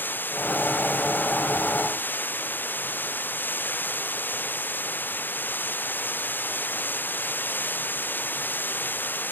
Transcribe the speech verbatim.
(no speech)